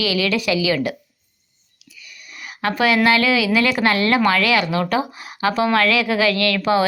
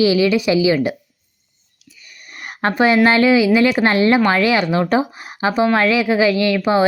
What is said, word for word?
എലിയുടെ ശല്യമുണ്ട്. അപ്പോൾ എന്നാൽ ഇന്നലെയൊക്കെ നല്ല മഴയായിരുന്നു കേട്ടോ. അപ്പോൾ മഴയൊക്കെ കഴിഞ്ഞ് കഴിഞ്ഞപ്പോൾ